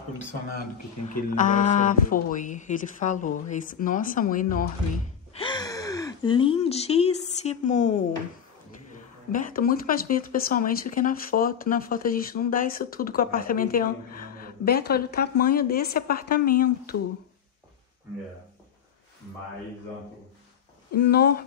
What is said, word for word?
Ar-condicionado que tem aquele negócio. Ah, foi. Ele falou. Esse... Nossa, amor, enorme. Lindíssimo! Berto, muito mais bonito pessoalmente do que na foto. Na foto a gente não dá isso tudo que o apartamento é... Beto, olha o tamanho desse apartamento. É. Mais amplo. Enorme.